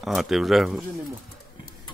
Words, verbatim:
А, ти вже...